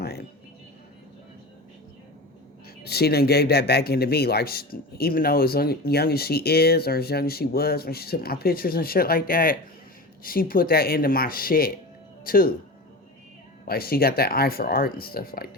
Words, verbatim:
She done gave that back into me. Like, even though as young as she is, or as young as she was, when she took my pictures and shit like that, she put that into my shit, too. Like, she got that eye for art and stuff like that.